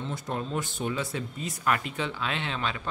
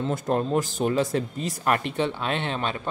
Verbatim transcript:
Almost almost सोलह से बीस आर्टिकल आए हैं हमारे पास।